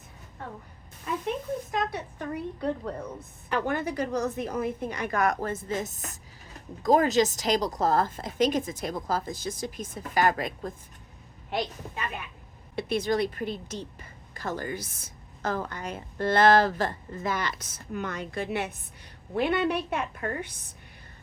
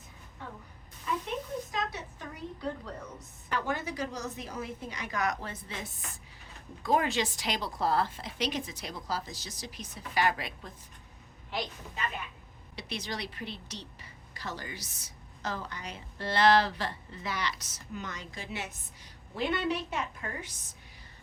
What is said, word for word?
Oh, I think we stopped at three Goodwills. At one of the Goodwills, the only thing I got was this gorgeous tablecloth. I think it's a tablecloth. It's just a piece of fabric with, hey, stop that, with these really pretty deep colors. Oh, I love that. My goodness. When I make that purse,